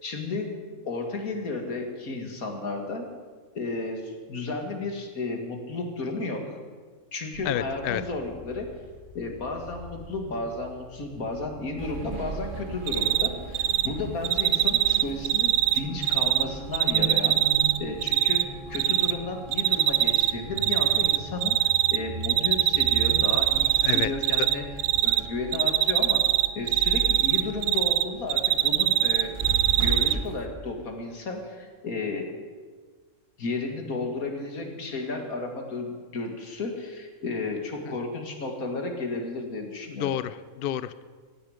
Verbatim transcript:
Şimdi orta gelirdeki insanlarda e, düzenli bir e, mutluluk durumu yok. Çünkü Evet, hayatın evet. zorlukları e, bazen mutlu, bazen mutsuz, bazen iyi durumda, bazen kötü durumda. Burada bence insanın psikolojisinin dinç kalmasına yarayan, e, çünkü kötü durumdan iyi duruma geçtiğinde bir anda insanın e, modu yükseliyor, daha iyi hissediyor Evet. Da- kendini, özgüveni artıyor ama e, sürekli iyi durumda olduğunda artık bunun e, biyolojik olarak dopaminsel e, yerini doldurabilecek bir şeyler arama dür- dürtüsü e, çok korkunç noktalara gelebilir diye düşünüyorum. Doğru, doğru.